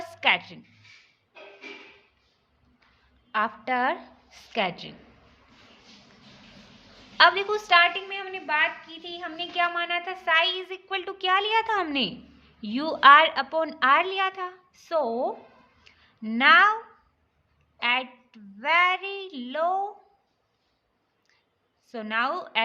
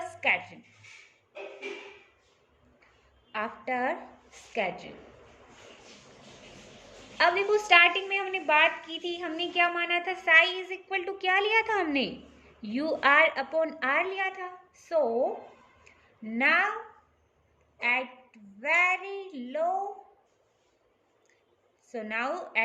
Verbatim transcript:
scattering. After scattering. अब देखो starting में हमने बात की थी, हमने क्या माना था, साई इज इक्वल टू क्या लिया था हमने, यू आर अपॉन आर लिया था. So now at very low, so now